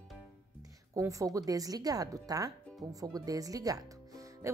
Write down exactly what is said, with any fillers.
Com o fogo desligado, tá? Com o fogo desligado.